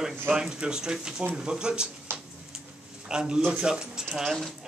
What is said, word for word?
inclined to go straight to the formula booklet and look up tan